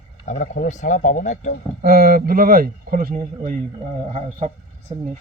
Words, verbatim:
আমরা খোলস ছাড়া পাবো না একটু? দুলা ভাই খোলস নিয়ে ওই সব নিয়ে